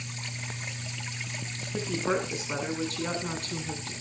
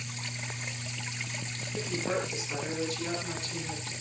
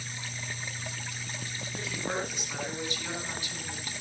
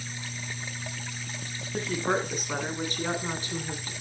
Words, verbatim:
If you burnt the sweater, which you ought not to have